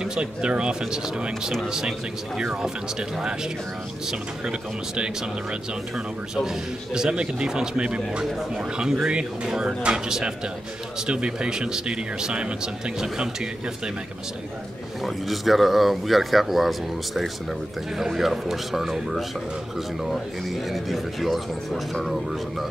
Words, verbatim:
Seems like their offense is doing some of the same things that your offense did last year. Uh, some of the critical mistakes, some of the red zone turnovers. Does that make a defense maybe more more hungry, or do you just have to still be patient, stay to your assignments, and things will come to you if they make a mistake? Well, you just gotta um, we gotta capitalize on the mistakes and everything. You know, we gotta force turnovers because uh, you know any any defense you always want to force turnovers and. Uh,